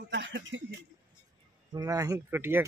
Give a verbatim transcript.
नहीं कटिया